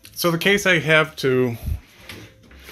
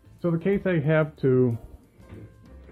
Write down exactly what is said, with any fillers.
So the case I have to